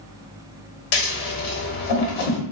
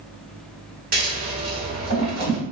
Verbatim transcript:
(no speech)